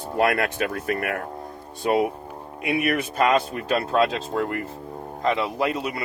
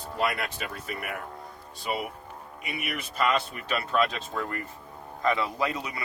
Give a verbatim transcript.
Linexed everything there. So in years past, we've done projects where we've had a light aluminum